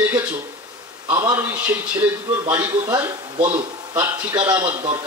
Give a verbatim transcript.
দেখেছো আমার ওই সেই ছেলে দুটোর বাড়ি কোথায় বলো, তার ঠিকানা আমার দরকার।